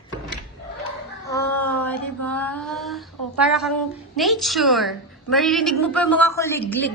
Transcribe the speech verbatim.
Oh, diba? Oh, para kang nature. Maririnig mo pa yung mga kuliglig